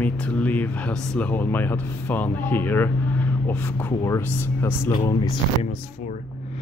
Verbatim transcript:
Me to leave Hässleholm. I had fun here. Of course, Hässleholm is famous for